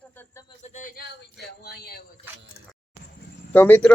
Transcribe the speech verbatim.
તો મિત્રો